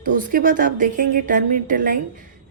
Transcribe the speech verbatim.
तो उसके बाद आप देखेंगे टर्न मीटर लाइन